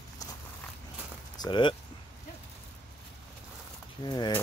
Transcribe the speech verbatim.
Is that it? Yep. Okay.